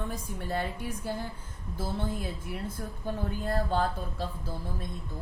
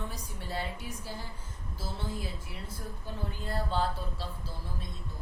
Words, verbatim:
में सिमिलैरिटीज़ क्या हैं? दोनों ही अजीर्ण से उत्पन्न हो रही हैं, वात और कफ दोनों में ही दो